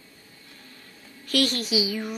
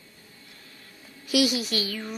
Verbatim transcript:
Hee hee hee.